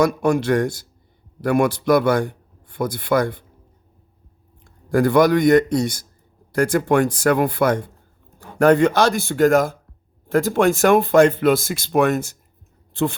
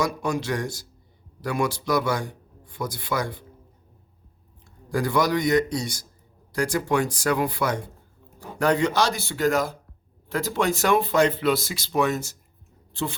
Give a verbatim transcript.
one hundred, then multiply by forty-five. Then the value here is thirteen point seven five. Now if you add this together, thirteen point seven five plus six point two five